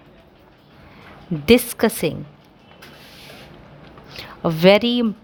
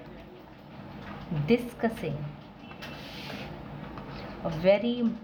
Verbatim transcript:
discussing. A very